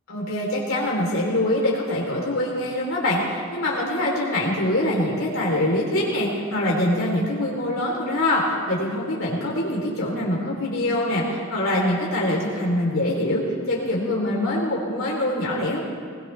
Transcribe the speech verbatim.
OK, chắc chắn là mình sẽ lưu ý để có thể gửi thú y ngay luôn đó bạn. Nhưng mà mình thấy ở trên mạng chủ yếu là những cái tài liệu lý thuyết nè, hoặc là dành cho những cái quy mô lớn thôi đó ha. Vậy thì không biết bạn có biết những cái chỗ nào mà có video nè, hoặc là những cái tài liệu thực hành mà dễ hiểu cho những người mà mới mu mới nuôi nhỏ lẻ hông?